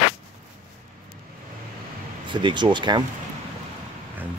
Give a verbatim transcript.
for the exhaust cam, and